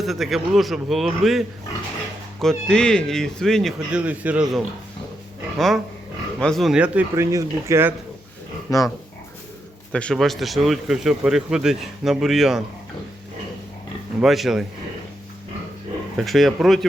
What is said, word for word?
Це таке було, щоб голуби, коти і свині ходили всі разом. А? Мазун, я тобі приніс букет. На. Так що, бачите, Шелудько все переходить на бур'ян. Бачили? Так що я проти.